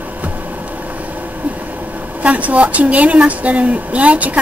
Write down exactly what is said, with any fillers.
Thanks for watching Gaming Master, and yeah, check out